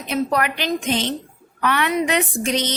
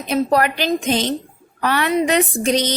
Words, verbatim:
important thing on this green